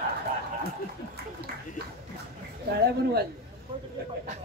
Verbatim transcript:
टाळ्या पण वाजल्या.